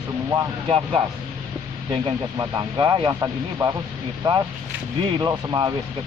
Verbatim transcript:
semua jar gas. Jenggan gas rumah tangga yang saat ini baru sekitar di Lok Semawe sekitar